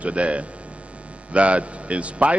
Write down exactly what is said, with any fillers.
today that in spite